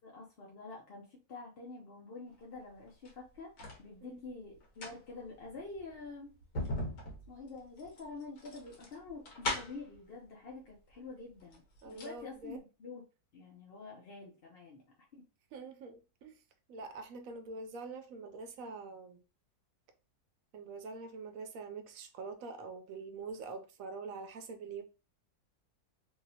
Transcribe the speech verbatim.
الاصفر ده. لا كان في بتاع تاني بونبوني كده لما مبقاش فيه فكه بيديكي فلار كده، بيبقى زي اسمه ايه ده، زي كراميل كده، بيبقى طعمه مش طبيعي بجد، حاجه كانت حلوه جدا. دلوقتي اصلا فلوت يعني هو غالي كمان يعني. لا احنا كانوا بيوزعوا لنا في المدرسة كانوا بيوزعوا لنا في المدرسة ميكس شوكولاتة او بالموز او بالفراولة على حسب اليوم.